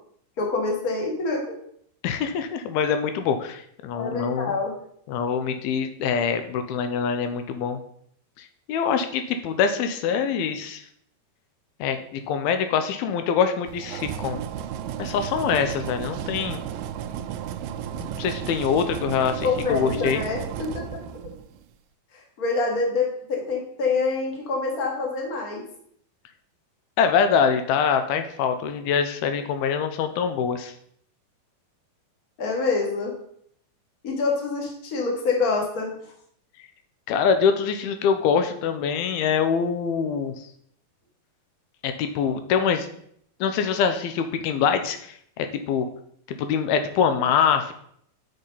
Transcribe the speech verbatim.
que eu comecei. Mas é muito bom. Eu É Não, não, legal. não vou mentir. É, Brooklyn Nine-Nine é muito bom. E eu acho que, tipo, dessas séries é, de comédia que eu assisto muito, eu gosto muito de sitcom. Mas só são essas, velho. Não tem. Não sei se tem outra que eu já assisti que eu Comédia, gostei. né? Verdade, de- tem, tem, tem que começar a fazer mais. É verdade, tá, tá em falta. Hoje em dia as séries de comédia não são tão boas. É mesmo. E de outros estilos que você gosta? Cara, de outros estilos que eu gosto também é o. É tipo, tem umas. Não sei se você assistiu Peaky Blinders. É tipo. Tipo de, é tipo uma máfia.